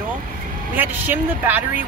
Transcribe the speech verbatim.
We had to shim the battery